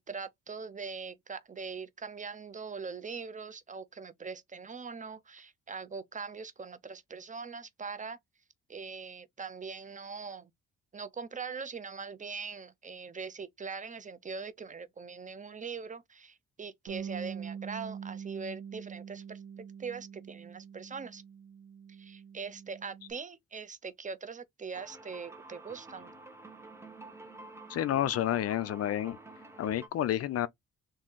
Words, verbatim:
trato de, ca- de ir cambiando los libros o que me presten uno, hago cambios con otras personas para eh, también no, no comprarlo, sino más bien eh, reciclar en el sentido de que me recomienden un libro y que sea de mi agrado, así ver diferentes perspectivas que tienen las personas. Este, a ti, este, ¿qué otras actividades te, te gustan? Sí, no, suena bien, suena bien. A mí, como le dije, nada.